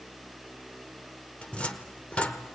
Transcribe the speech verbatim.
(no speech)